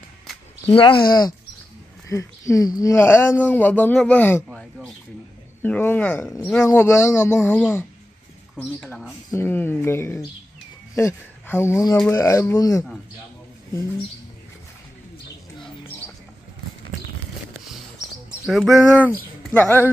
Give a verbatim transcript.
Nggak, nggak ngang babang nggak bah. Wah itu aku sini. Nggak, ngang babang nggak mau apa. Kumi kalang apa? Hmm, deh. Eh, kamu nggak boleh air bunga. Hmm. Bener, nggak.